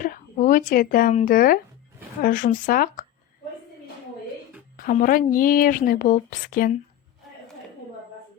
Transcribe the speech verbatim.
өте дәмді, жұмсақ. Қамыры нежный болып піскен.